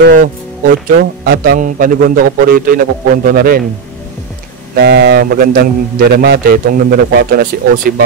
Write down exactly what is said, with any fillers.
ocho at ang panigundo ko po rito ay napupunto na rin na magandang deremate itong numero four na si O C